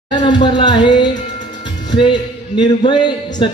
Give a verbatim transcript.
नंबरला आहे श्री निर्भय